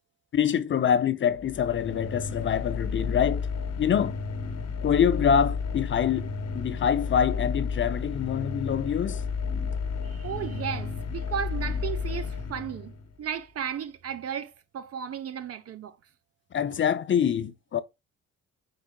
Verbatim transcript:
We should probably practice our elevator survival routine, right? You know, choreograph the high, the hi-fi and the dramatic monologues. Oh, yes, because nothing says funny like panicked adults performing in a metal box. Exactly.